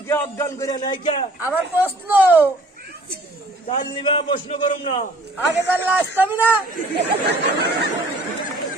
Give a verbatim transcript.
জবাব গান করে নাই কে আমার প্রশ্ন কাল নিবা প্রশ্ন করুম না আগে কাল আসতাম না